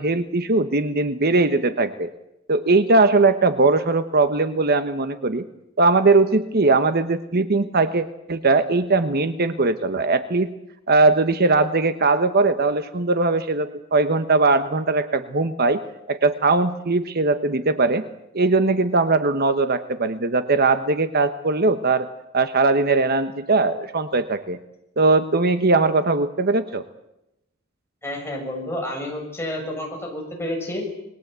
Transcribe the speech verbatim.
Health issue দিন দিন বেড়েই যেতে থাকবে। তো এইটা আসলে একটা বড়সড় প্রবলেম বলে আমি মনে করি। তো আমাদের উচিত কি, আমাদের যে স্লিপিং সাইকেলটা এইটা মেনটেন করে চলা। অ্যাটলিস্ট যদি সে রাত জেগে কাজও করে তাহলে সুন্দরভাবে সে যাতে ছয় ঘন্টা বা আট ঘন্টার একটা ঘুম পায়, একটা সাউন্ড স্লিপ সে যাতে দিতে পারে। এই জন্য কিন্তু আমরা নজর রাখতে পারি যে যাতে রাত জেগে কাজ করলেও তার আহ, সারাদিনের এনার্জিটা সঞ্চয় থাকে। তো তুমি কি আমার কথা বুঝতে পেরেছো? হ্যাঁ হ্যাঁ বন্ধু, আমি হচ্ছে তোমার কথা বুঝতে পেরেছি।